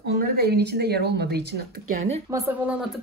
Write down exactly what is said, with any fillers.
Onları da evin içinde yer olmadığı için attık yani. Masa falan atıp